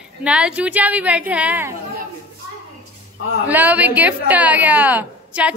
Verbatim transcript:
नाल चूचा भी बैठा है। लो भी गिफ्ट आ गया।